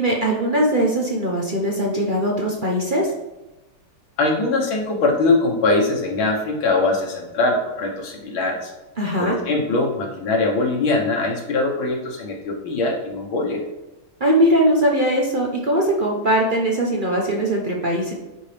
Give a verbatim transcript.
¿Algunas de esas innovaciones han llegado a otros países? Algunas se han compartido con países en África o Asia Central con retos similares. Por Ajá. ejemplo, maquinaria boliviana ha inspirado proyectos en Etiopía y Mongolia. Ay, mira, no sabía eso. ¿Y cómo se comparten esas innovaciones entre países?